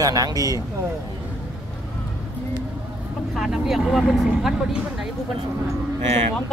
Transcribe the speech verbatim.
เนื้อหนังดีมันขาดน้ำเลี้ยงเพราะว่าเป็นสูงพันพอดีมันไหนผู้เป็นสูง